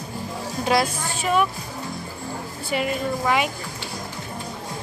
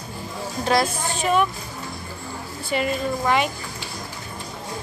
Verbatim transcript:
dress shop. Share, like.